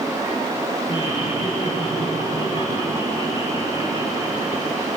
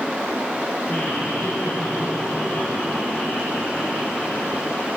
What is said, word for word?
(no speech)